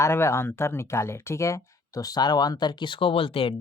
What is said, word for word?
सार व अंतर निकाले। ठीक है, तो सार व अंतर किसको बोलते हैं?